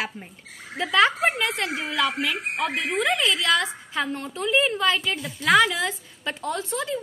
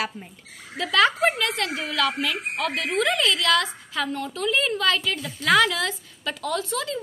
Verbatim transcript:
development. The backwardness and development of the rural areas have not only invited the planners but also the